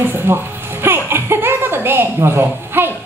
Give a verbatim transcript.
ですもうはいということでいきましょう。はい、